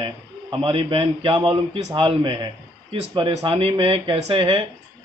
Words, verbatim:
हमारी बहन क्या मालूम किस हाल में है, किस परेशानी में है, कैसे है,